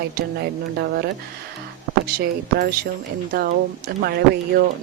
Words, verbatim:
ആയിട്ടുണ്ടായിരുന്നു ഉണ്ടാവാറ്. പക്ഷേ ഇപ്രാവശ്യം എന്താവും, മഴ പെയ്യോ